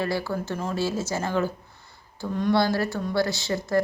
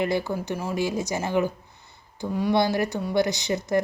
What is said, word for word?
ಎಳೆ ಕುಂತು ನೋಡಿ ಇಲ್ಲಿ ಜನಗಳು ತುಂಬ ಅಂದರೆ ತುಂಬ ರಶ್ ಇರ್ತಾರೆ.